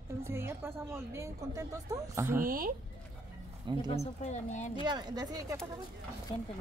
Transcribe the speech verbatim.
Entonces ayer pasamos bien contentos todos. Ajá. Sí. ¿Qué pasó, pues, Daniel? Dígame, decir qué pasó.